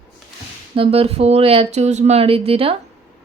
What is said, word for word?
Number four ಯಾರು choose ಮಾಡಿದ್ದೀರಾ?